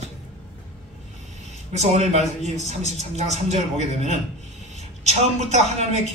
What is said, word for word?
그래서 오늘 말씀 이 삼십삼 장 삼 절을 보게 되면은 처음부터 하나님의